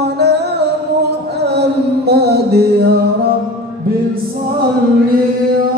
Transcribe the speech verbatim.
على محمد يا رب صل